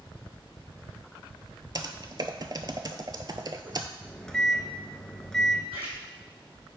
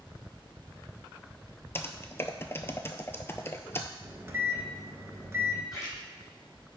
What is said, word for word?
(no speech)